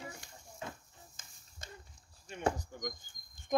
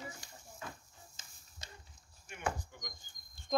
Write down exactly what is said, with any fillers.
Сюди можна складати.